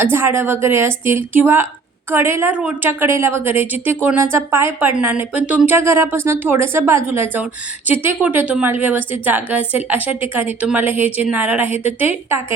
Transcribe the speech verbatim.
झाडं वगैरे असतील किंवा कडेला रोडच्या कडेला वगैरे जिथे कोणाचा पाय पडणार नाही, पण तुमच्या घरापासून थोडंसं बाजूला जाऊन जिथे कुठे तुम्हाला व्यवस्थित जागा असेल अशा ठिकाणी तुम्हाला हे जे नारळ आहे तर ते टाकायचे.